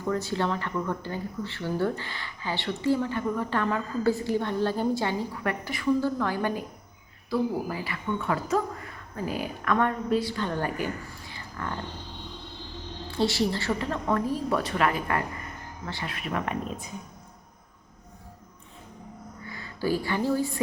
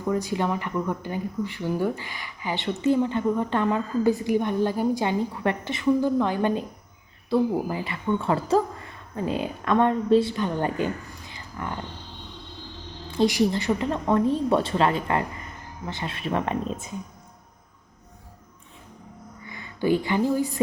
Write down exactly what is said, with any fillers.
করেছিল আমার ঠাকুরঘরটা নাকি খুব সুন্দর। হ্যাঁ সত্যি আমার ঠাকুরঘরটা আমার খুব বেসিক্যালি ভালো লাগে। আমি জানি খুব একটা সুন্দর নয়, মানে তবু মানে ঠাকুরঘর তো মানে আমার বেশ ভালো লাগে। আর এই সিংহাসনটা না অনেক বছর আগেকার আমার শাশুড়ি মা বানিয়েছে। তো এখানে ওই